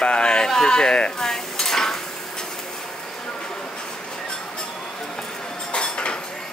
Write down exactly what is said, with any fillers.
拜，谢谢。